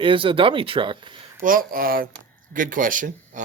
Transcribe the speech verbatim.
is a dummy truck? Well, uh, good question.